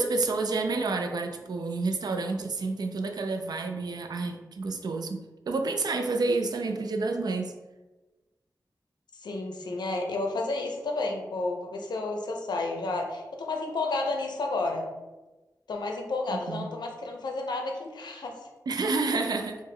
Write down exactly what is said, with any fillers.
pessoas já é melhor. Agora, tipo, em restaurante, assim, tem toda aquela vibe. é- Ai, que gostoso. Eu vou pensar em fazer isso também pro Dia das Mães. Sim, sim, é. Eu vou fazer isso também. Vou, vou ver se eu, se eu saio já. Eu tô mais empolgada nisso agora. Tô mais empolgada, já não tô Uhum. mais querendo fazer nada aqui em casa.